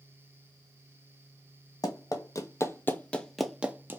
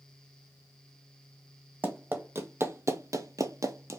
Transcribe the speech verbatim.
(no speech)